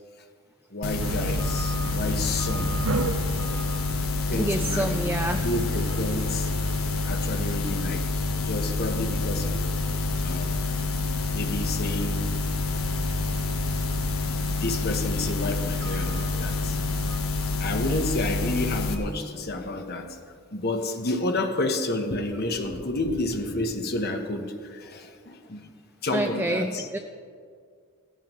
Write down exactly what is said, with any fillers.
Why guys? Why some tend to Yes, some, marry yeah. who they don't actually really like, just probably because of um, maybe saying this person is a wife material and all of that. I wouldn't say I really have much to say about that. But the other question that you mentioned, could you please rephrase it so that I could jump on Okay, that? it's